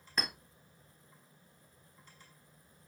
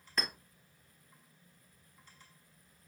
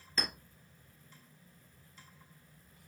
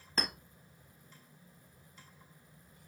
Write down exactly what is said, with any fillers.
(no speech)